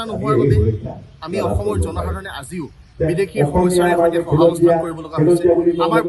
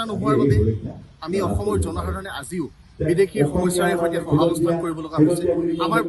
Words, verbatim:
নোহোৱাৰ বাবে আমি অসমৰ জনসাধাৰণে আজিও বিদেশীৰ সমস্যাৰে সৈতে সহাৱস্থান কৰিব লগা হৈছে। আমাৰ